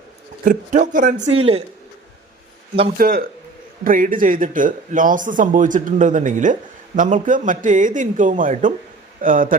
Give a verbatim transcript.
crypto കറൻസിയിൽ നമുക്ക് trade ചെയ്തിട്ട് loss സംഭവിച്ചിട്ടുണ്ടെന്നുണ്ടെങ്കിൽ നമ്മൾക്ക് മറ്റേത് ഇൻകവുമായിട്ടും